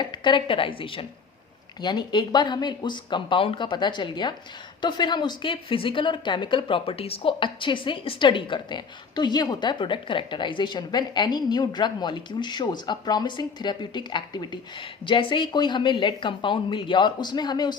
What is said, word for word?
Characterisation, यानी एक बार हमें उस कंपाउंड का पता चल गया तो फिर हम उसके फिजिकल और केमिकल प्रॉपर्टीज को अच्छे से स्टडी करते हैं, तो ये होता है product characterisation. When any new drug molecule shows a promising therapeutic activity, जैसे ही कोई हमें लेड कंपाउंड मिल गया और उसमें हमें उस